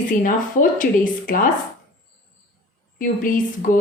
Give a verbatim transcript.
is enough for today's class. You please go